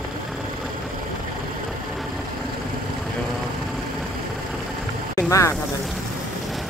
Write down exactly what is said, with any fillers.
มากครับ